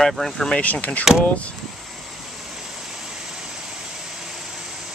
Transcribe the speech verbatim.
Driver information controls.